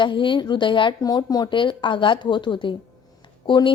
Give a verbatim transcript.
हृदयात मोठमोठे आघात होत होते. कोणी